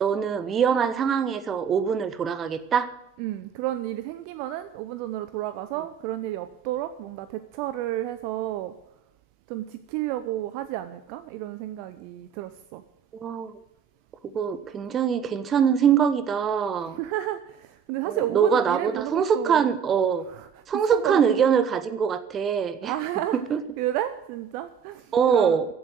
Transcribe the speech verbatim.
너는 위험한 상황에서 오 분을 돌아가겠다? 음, 그런 일이 생기면은 오 분 전으로 돌아가서 그런 일이 없도록 뭔가 대처를 해서 좀 지키려고 하지 않을까? 이런 생각이 들었어. 와, 그거 굉장히 괜찮은 생각이다. 근데 사실 어, 오 너가 분 미래 나보다 보는 것도 성숙한, 어, 미친 것 성숙한 같아. 의견을 가진 것 같아. 아, 그래? 진짜? 그럼 어,